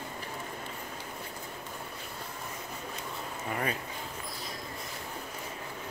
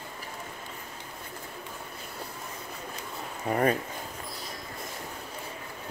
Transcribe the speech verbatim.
All right.